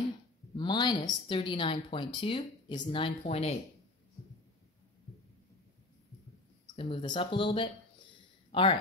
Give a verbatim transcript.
minus thirty-nine point two is nine point eight. Let's go move this up a little bit. All right.